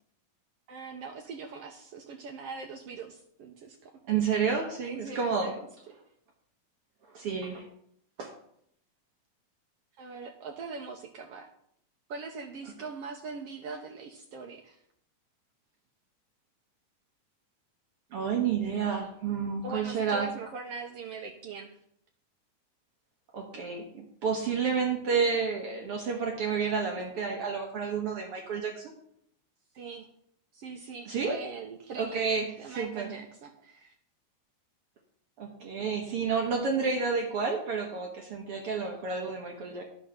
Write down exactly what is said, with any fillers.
Ah, no, es que yo jamás escuché nada de los Beatles, entonces como ¿En que... serio? Sí, es Sí, como, este... sí. A ver, otra de música, va. ¿Cuál es el disco más vendido de la historia? Ay, ni idea. Mm, O ¿Cuál bueno, si quieres, será? mejor nada, dime de quién. Ok, posiblemente, no sé por qué me viene a la mente, a, a lo mejor alguno de Michael Jackson. Sí, sí, sí, ¿Sí? fue el Ok, Thriller de Michael súper. Jackson. Ok, sí, no, no tendría idea de cuál, pero como que sentía que a lo mejor algo de Michael Jackson.